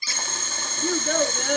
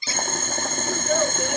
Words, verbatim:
You go, go.